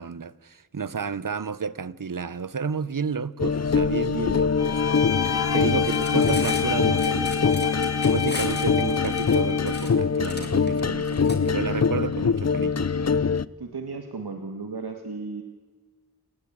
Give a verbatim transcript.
ondas y nos aventábamos de acantilados, éramos bien locos, o sea, bien, bien locos. Te digo que mis cosas más duras, músicamente tengo casi todo el cuerpo tatuado, pero la recuerdo con mucho cariño. ¿Tú tenías como algún lugar así